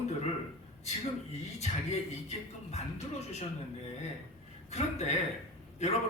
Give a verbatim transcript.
들을 지금 이 자리에 있게끔 만들어 주셨는데, 그런데 여러분